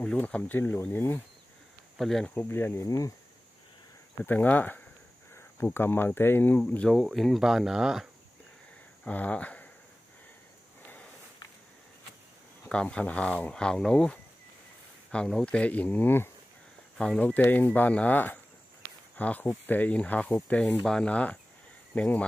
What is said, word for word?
ulun khamchin lunin palian khup lianin tetanga pukamang te in zo in bana a kam khan hào hào nấu hào nấu te in hào nấu te in bana ha khup te in ha khup te in bana neng ma